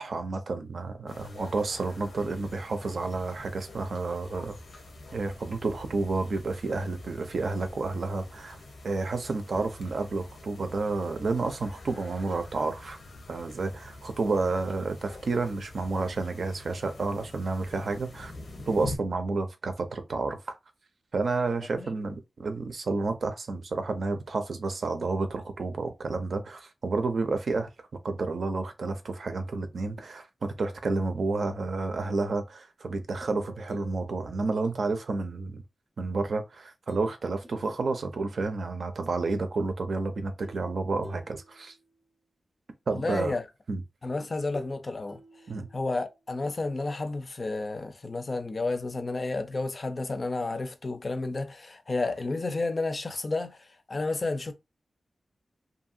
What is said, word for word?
عامة آه، موضوع الصالونات ده لأنه بيحافظ على حاجة اسمها آه، آه، حدود الخطوبة. بيبقى فيه أهل، بيبقى فيه أهلك وأهلها. آه، حاسس إن التعارف اللي قبل الخطوبة ده، لأن أصلا الخطوبة معمولة على التعارف. فزي خطوبة آه، تفكيرا مش معمولة عشان نجهز فيها شقة ولا عشان نعمل فيها حاجة. الخطوبة أصلا معمولة كفترة تعارف. فأنا شايف إن الصالونات أحسن بصراحة، إن هي بتحافظ بس على ضوابط الخطوبة والكلام ده. وبرضه بيبقى فيه أهل، لا قدر الله لو اختلفتوا في حاجة انتوا الاتنين، ممكن تروح تكلم أبوها آه، أهلها، فبيتدخلوا فبيحلوا الموضوع. إنما لو أنت عارفها من من بره، فلو اختلفتوا فخلاص هتقول فاهم يعني، طب على إيه ده كله؟ طب يلا بينا اتكلي على الله بقى، وهكذا. طب والله آه، هي م- انا بس عايز اقول لك نقطه الاول. م- هو انا مثلا ان انا حابب في في مثلا جواز، مثلا ان انا ايه اتجوز حد مثلا انا عرفته وكلام من ده. هي الميزه فيها ان انا الشخص ده انا مثلا شفت